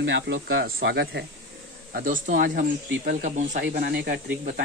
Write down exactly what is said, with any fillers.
में आप लोग का स्वागत है। दोस्तों आज हम पीपल का बोनसाई बनाने का ट्रिक बताएं।